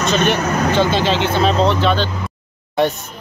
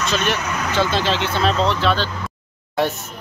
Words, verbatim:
चलिए चलते हैं, क्या कि समय बहुत ज़्यादा